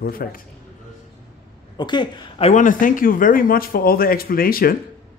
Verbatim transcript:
Perfect. Okay, I want to thank you very much for all the explanation.